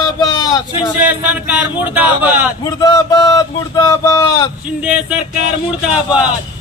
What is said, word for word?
शिंदे सरकार मुर्दाबाद मुर्दाबाद मुर्दाबाद शिंदे सरकार मुर्दाबाद।